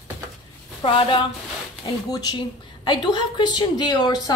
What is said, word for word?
Prada and Gucci. I do have Christian Dior some